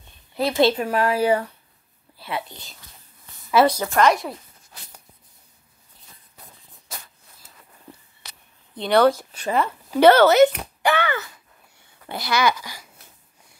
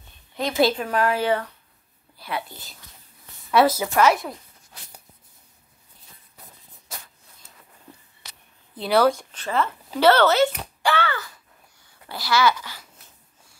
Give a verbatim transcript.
Hey, Paper Mario. I had these. I have a surprise for you. You know it's a trap? No, it's ah my hat.